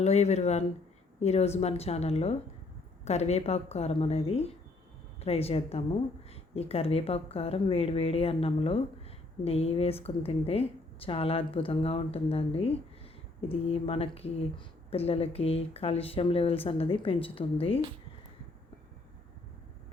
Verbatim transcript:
Hello everyone, ఈరోజు మన ఛానల్లో కరివేపాకు కారం అనేది ట్రై చేద్దాము. ఈ కరివేపాకు కారం వేడి వేడి అన్నంలో నెయ్యి వేసుకుని తింటే చాలా అద్భుతంగా ఉంటుందండి. ఇది మనకి పిల్లలకి కాల్షియం లెవెల్స్ అన్నది పెంచుతుంది.